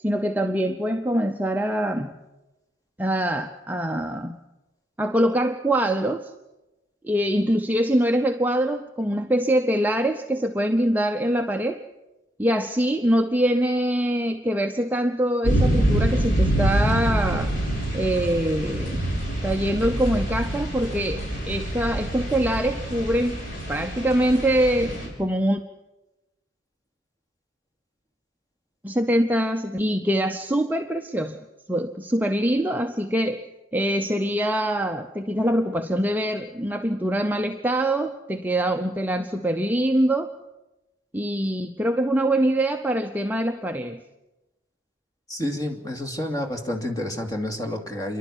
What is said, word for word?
sino que también puedes comenzar a, a, a, a colocar cuadros, e inclusive si no eres de cuadros, como una especie de telares que se pueden guindar en la pared, y así no tiene que verse tanto esa pintura que se te está eh, cayendo como en cáscara, porque esta, estos telares cubren prácticamente como un setenta, setenta y queda súper precioso, súper lindo, así que eh, sería, te quitas la preocupación de ver una pintura en mal estado, te queda un telar súper lindo y creo que es una buena idea para el tema de las paredes. Sí, sí, eso suena bastante interesante, no es algo que hay